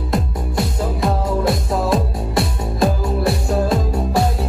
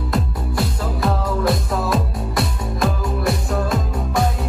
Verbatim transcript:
(no speech)